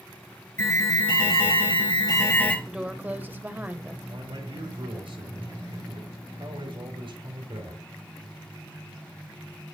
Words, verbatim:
The door closes behind us. My dear girl, Cindy, how has all this come about?